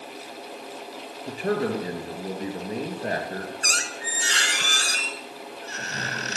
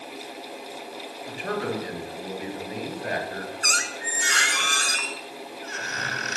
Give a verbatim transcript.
The turbine engine will be the main factor